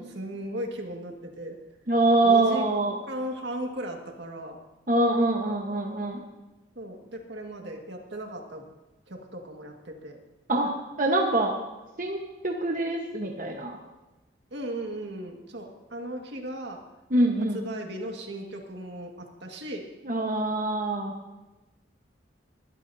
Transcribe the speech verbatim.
すんごい規模になってて、にじかんはんくらいあったから、うんうんうんうんうん。そうでこれまでやってなかった曲とかもやってて、あ、なんか、新曲ですみたいな。うんうんうん、そうあの日が発売日の新曲もあったし、ああ。